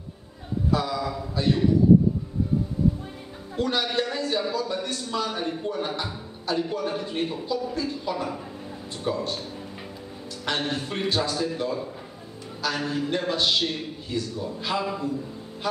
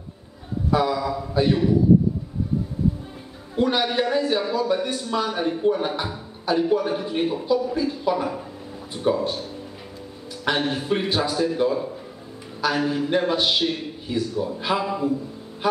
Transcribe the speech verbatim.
uh, Ayubu, una realize ya kwamba this man alikuwa na alikuwa na kitu kinaitwa complete honor to God, and he fully trusted God, and he never shamed his God. Haku